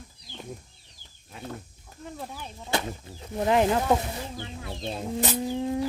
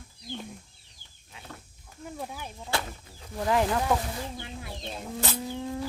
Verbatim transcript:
มันบ่ได้บ่ได้บ่ได้เนาะปก